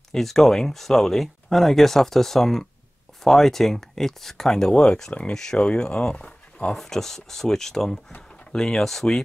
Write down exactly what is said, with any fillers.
it's going slowly, and I guess after some fighting it kind of works. Let me show you. Oh, I've just switched on linear sweep.